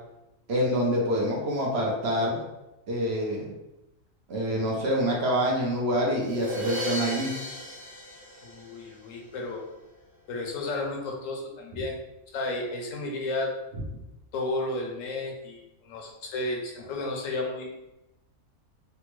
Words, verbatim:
en donde podemos como apartar, eh, eh, no sé, una cabaña, un lugar y, y hacer el plan allí. Uy, uy, pero, pero eso sale muy costoso también. O sea, ese me iría todo lo del mes y no sé, siento que no sería muy